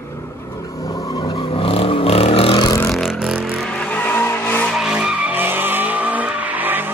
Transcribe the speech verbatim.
(no speech)